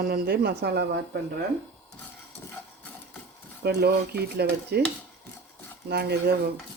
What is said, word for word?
நான் வந்து மசாலா ஆட் பண்ணுறேன். இப்போ லோ ஹீட்டில் வச்சு நாங்கள் இதை